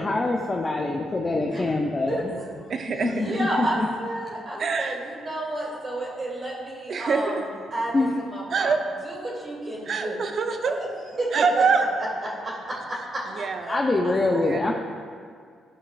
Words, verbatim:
hire somebody to put that in Canva. Yeah, I said, I said, you know what? So it, it let me um, add this in my phone. Do what you can do. Yeah, I'll be real with it.